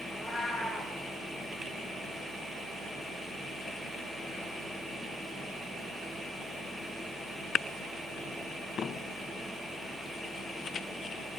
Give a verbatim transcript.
(no speech)